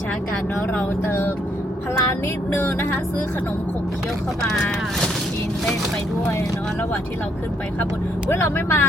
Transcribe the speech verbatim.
ช้ากันเนาะเราเติมพลังนิดนึงนะคะซื้อขนมขบเคี้ยวเข้ามากินเล่นไปด้วยเนาะระหว่างที่เราขึ้นไปข้างบนเว้ยเราไม่มา